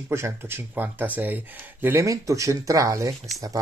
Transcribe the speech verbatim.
cinquecentocinquantasei. L'elemento centrale, questa parte